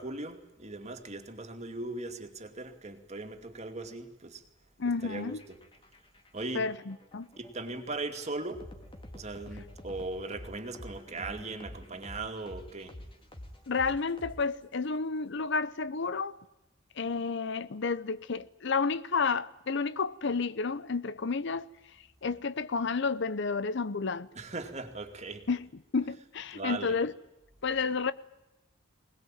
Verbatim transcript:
julio y demás, que ya estén pasando lluvias y etcétera, que todavía me toque algo así, pues estaría a gusto. Oye, perfecto. Y también para ir solo, o sea, o recomiendas como que alguien acompañado o qué? Realmente pues es un lugar seguro, eh, desde que la única, el único peligro, entre comillas, es que te cojan los vendedores ambulantes. Ok. Vale. Entonces, pues es re